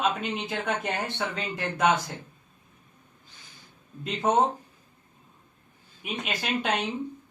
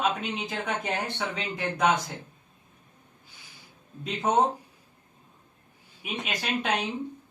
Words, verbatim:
अपनी नेचर का क्या है, सर्वेंट है, दास है। Before in ancient time